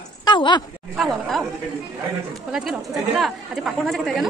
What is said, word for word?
Tahu ah, tahu apa tahu? Kalau lagi dong, kita kita ada pakur aja kita ya no.